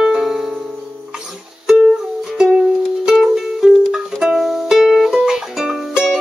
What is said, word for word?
(no speech)